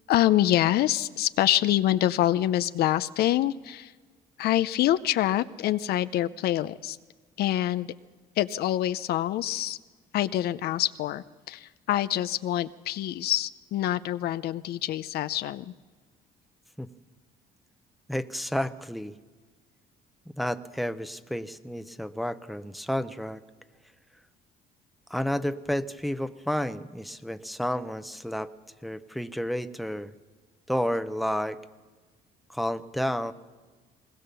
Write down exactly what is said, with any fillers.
Um, yes, especially when the volume is blasting. I feel trapped inside their playlist, and it's always songs I didn't ask for. I just want peace, not a random D J session. Exactly. Not every space needs a background soundtrack. Another pet peeve of mine is when someone slapped the refrigerator door like, calm down.